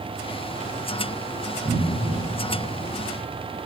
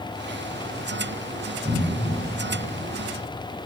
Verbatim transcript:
(no speech)